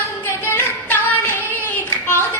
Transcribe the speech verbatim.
അംഗകളുത്താണേ ആദ